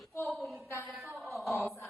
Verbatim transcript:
ควบคุมการเข้าออกของสาร